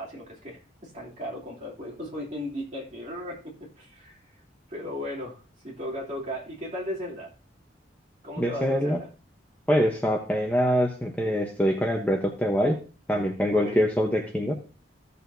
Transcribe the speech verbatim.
sino que es que es tan caro comprar juegos hoy en día que... Pero bueno, si toca, toca. ¿Y qué tal de Zelda? ¿Cómo te De vas en Zelda, Zelda? pues apenas eh, estoy con el Breath of the Wild. También tengo el Ok. Tears of the Kingdom.